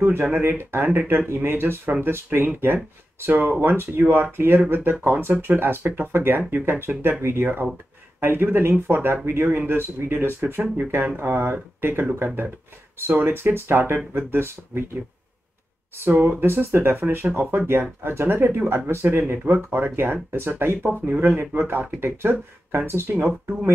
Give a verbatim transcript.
to generate handwritten images from this trained GAN. So once you are clear with the conceptual aspect of a GAN, you can check that video out. I'll give the link for that video in this video description. You can uh, take a look at that. So let's get started with this video. So this is the definition of a GAN. A generative adversarial network, or a GAN, is a type of neural network architecture consisting of two main